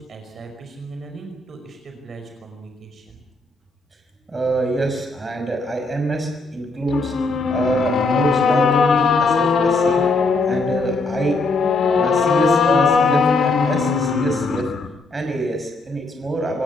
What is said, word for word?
S I P signaling to stabilize communication. Uh, yes, and I M S includes uh, nodes binary, S F S C, and uh, I uh, C S uh, C F and S C S C F and A S, and it's more about